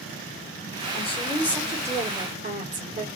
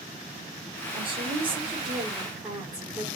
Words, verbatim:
I shouldn't be such a deal like that, but